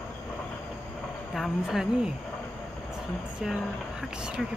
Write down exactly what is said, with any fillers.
남산이 진짜 확실하게